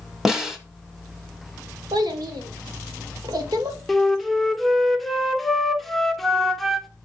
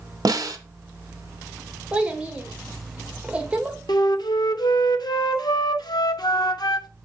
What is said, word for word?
Hola, miren. ¿Aceptamos?